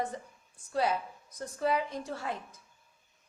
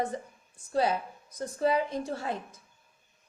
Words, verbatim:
square, so square into height.